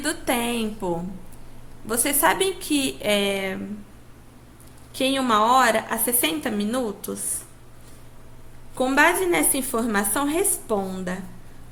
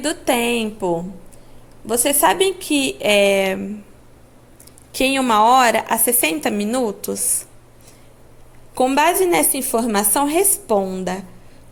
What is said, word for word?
do tempo. Vocês sabem que, é, que em uma hora há sessenta minutos? Com base nessa informação, responda: